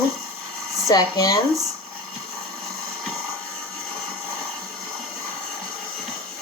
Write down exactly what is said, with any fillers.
seconds.